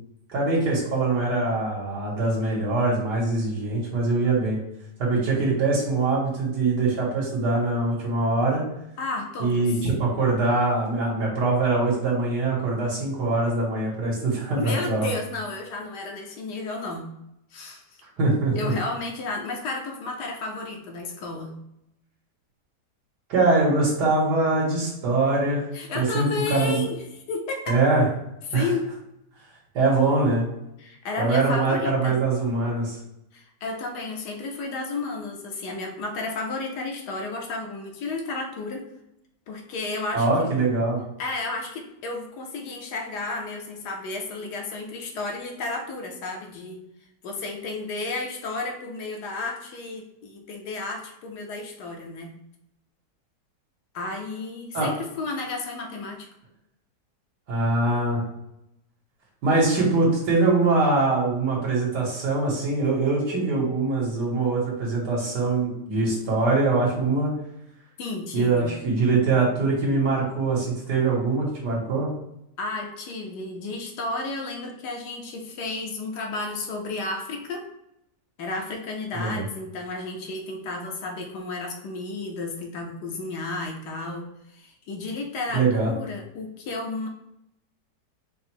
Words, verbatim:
Sabia que a escola não era a das melhores, mais exigente, mas eu ia bem. Sabe, eu tinha aquele péssimo hábito de deixar para estudar na última hora Ah, e, tipo, todos. acordar. Minha, minha prova era oito da manhã, acordar cinco horas da manhã para estudar para a Meu prova. Deus, não, eu já não era desse nível, não. Eu realmente já. Mas qual era a tua matéria favorita da escola? Cara, eu gostava de história. Eu Eu sempre fui um cara. também! É, Sim, é bom, né? era a Eu minha era um cara mais favorita. das humanas. Eu também, eu sempre fui das humanas, assim, a minha matéria favorita era história, eu gostava muito de literatura, porque eu acho Ó, que que, legal. é, eu acho que eu consegui enxergar, meio sem saber, essa ligação entre história e literatura, sabe? De você entender a história por meio da arte e e entender a arte por meio da história, né? Aí sempre Ah, fui uma negação em matemática. ah, mas, tipo, tu teve alguma, alguma apresentação, assim? Eu, eu tive algumas, uma outra apresentação de história, eu acho uma, Sim, e eu tive. acho que de literatura que me marcou, assim. Tu teve alguma que te marcou? Ah, tive. De história, eu lembro que a gente fez um trabalho sobre África. Era africanidades, Legal. então a gente tentava saber como eram as comidas, tentava cozinhar e tal. E de Legal. literatura, o que eu